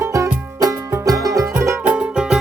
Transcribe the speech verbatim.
(no speech)